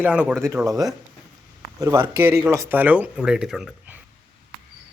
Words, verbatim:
ാണ് കൊടുത്തിട്ടുള്ളത്. ഒരു വർക്ക് ഏരിയയ്ക്കുള്ള സ്ഥലവും ഇവിടെ ഇട്ടിട്ടുണ്ട്.